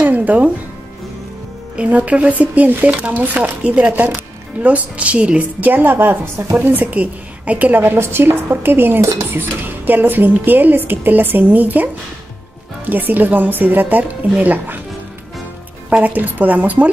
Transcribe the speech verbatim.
En otro recipiente vamos a hidratar los chiles ya lavados. Acuérdense que hay que lavar los chiles porque vienen sucios. Ya los limpié, les quité la semilla y así los vamos a hidratar en el agua para que los podamos moler.